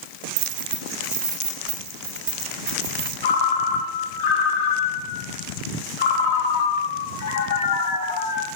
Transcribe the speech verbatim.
(no speech)